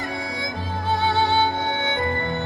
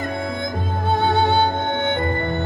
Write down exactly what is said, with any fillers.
(no speech)